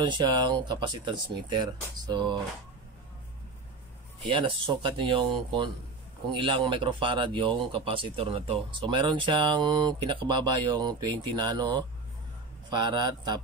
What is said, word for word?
Meron siyang capacitance meter. So ayan, nasusukat nyo yung kung, kung ilang microfarad yung capacitor na to. So meron siyang pinakababa yung twenty nano farad, tapos